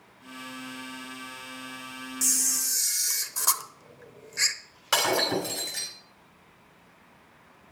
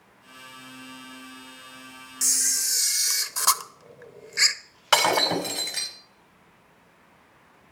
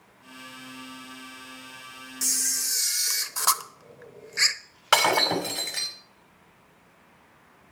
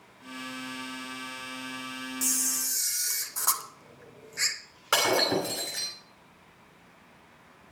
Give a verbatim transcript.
(no speech)